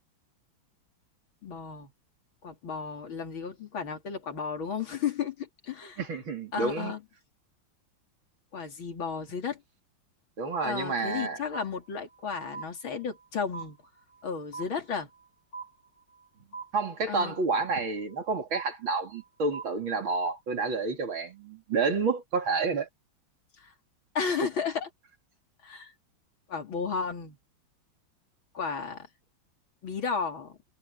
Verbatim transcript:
Bò, quả bò làm gì có quả nào tên là quả bò đúng không? Đúng, Ờ, quả gì bò dưới đất? đúng rồi, nhưng Ờ, thế mà thì chắc là một loại quả nó sẽ được trồng ở dưới đất à? không, cái tên Ờ, của quả này nó có một cái hành động tương tự như là bò, tôi đã gợi ý cho bạn đến mức có thể rồi đó. quả bồ hòn, quả bí đỏ,